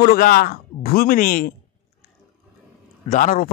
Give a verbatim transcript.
మూలుగా భూమిని దాన రూపంలో